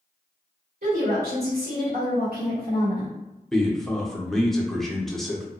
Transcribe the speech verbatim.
Do the eruptions succeeded other volcanic phenomena? Be it far from me to presume to set